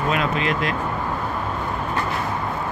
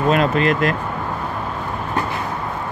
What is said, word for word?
Buen apriete.